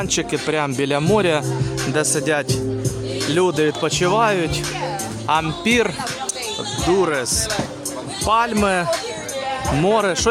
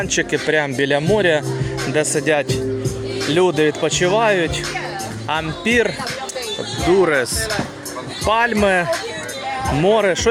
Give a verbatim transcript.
Прямо біля моря, де сидять люди, відпочивають. Ампір, Дурес, пальми, море.